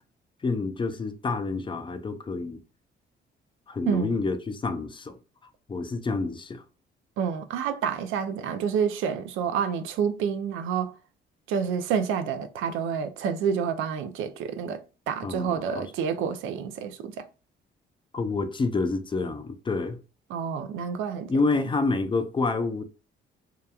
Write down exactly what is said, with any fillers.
变就是大人小孩都可以很容易的去上手，我是这样子想。嗯，啊，他打一下是怎样？就是选说啊，你出兵，然后就是剩下的他就会程式就会帮你解决那个打最后的结果谁赢谁输这样。哦，我记得是这样，对。哦，难怪很。因为它每个怪物